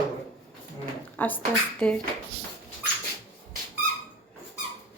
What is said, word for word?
আস্তে আস্তে